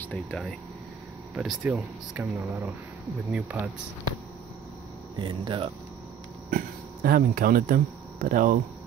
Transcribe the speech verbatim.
they die, but it's still it's coming a lot of with new pods, and uh, I haven't counted them, but I'll